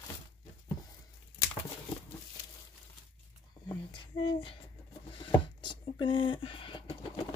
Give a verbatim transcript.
Okay, let's open it.